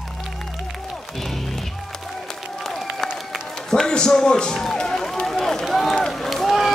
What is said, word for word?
Thank you so much.